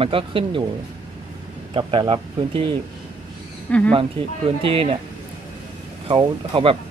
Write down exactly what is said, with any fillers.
มันก็ขึ้นอยู่กับแต่ละพื้นที่บางที่พื้นที่เนี่ยเขาเขาแบบ